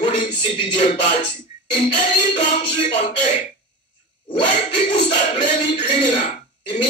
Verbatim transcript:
ruling C P D M party. In any country on earth, when people start blaming criminals,